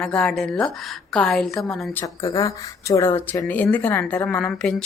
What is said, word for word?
మన గార్డెన్లో కాయలతో మనం చక్కగా చూడవచ్చండి. ఎందుకని అంటారా, మనం పెంచు